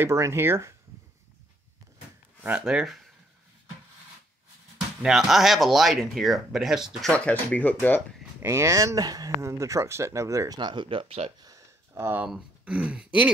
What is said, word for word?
in here. Right there. Now, I have a light in here, but it has the truck has to be hooked up. And the truck's sitting over there. It's not hooked up. So, um, anyway.